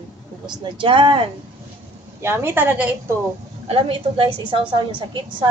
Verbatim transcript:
Ubos na dyan. Yummy talaga ito. Alam mo ito guys, isaw-saw nyo sa kitsa.